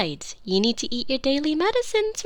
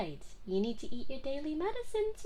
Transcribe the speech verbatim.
Besides, you need to eat your daily medicines,